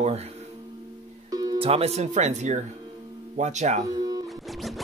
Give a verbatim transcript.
Thomas and friends here. Watch out.